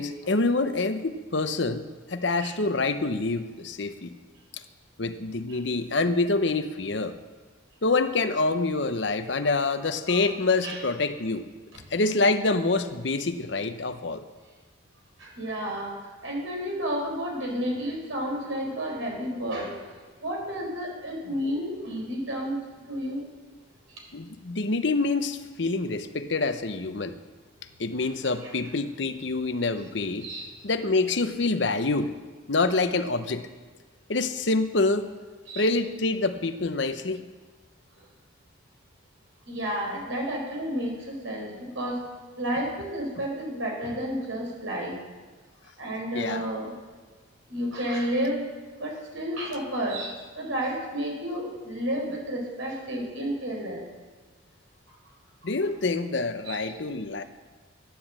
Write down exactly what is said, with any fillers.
Everyone, every person that has to right to live safely, with dignity and without any fear. No one can harm your life, and uh, the state must protect you. It is like the most basic right of all. Yeah, and when you talk about dignity, it sounds like a heavy word. What does it mean in easy terms to you? Dignity means feeling respected as a human. It means uh, people treat you in a way that makes you feel valued, not like an object. It is simple, really treat the people nicely. Yeah, that actually makes a sense because life with respect is better than just life. And Yeah. uh, you can live but still suffer. The rights make you live with respect, safety, and fairness. Do you think the right to life